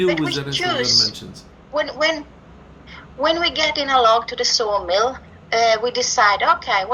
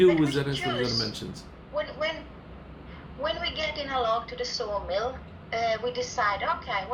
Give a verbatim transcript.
with the rest of your mentions. When when when we get in a log to the sawmill, uh, we decide, okay.